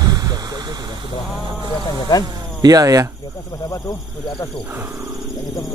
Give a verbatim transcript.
Iya, ya. Lihat kan sahabat-sahabat tuh, tuh di atas tuh. Yang hitam